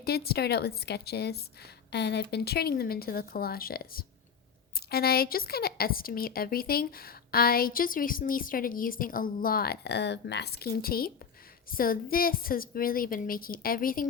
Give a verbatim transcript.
I did start out with sketches, and I've been turning them into the collages. And I just kind of estimate everything. I just recently started using a lot of masking tape. So this has really been making everything